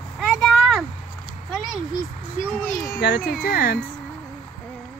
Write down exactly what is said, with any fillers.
Adam! He's chewing. You gotta take turns.